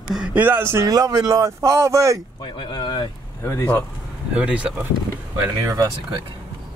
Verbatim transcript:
He's actually loving life. Harvey! Wait, wait, wait, wait. Who are these? What? Who are these? Wait, let me reverse it quick.